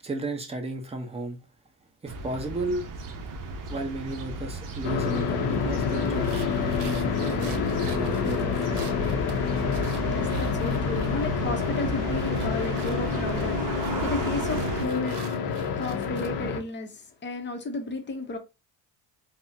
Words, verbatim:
children studying from home, if possible, while many workers lose income because their Yes, that's so true. You know, like hospitals would be uh, like overcrowded. In the case of COVID, cough-related illness, and also the breathing pro-